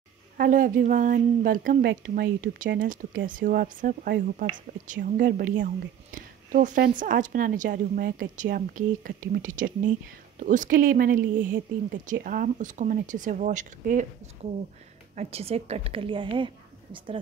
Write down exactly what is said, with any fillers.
Hello everyone, welcome back to my YouTube channel. तो कैसे हो आप सब? आई होप आप सब अच्छे होंगे और बढ़िया होंगे। तो फ्रेंड्स, आज बनाने जा रही हूँ मैं कच्चे आम की खट्टी मीठी चटनी। तो उसके लिए मैंने लिए हैं तीन कच्चे आम। उसको मैंने अच्छे से वॉश करके उसको अच्छे से कट कर लिया है। इस तरह